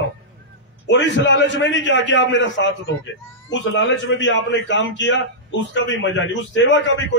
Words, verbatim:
और इस लालच में नहीं किया कि आप मेरा साथ दोगे, उस लालच में भी आपने काम किया तो उसका भी मजा नहीं, उस सेवा का भी कोई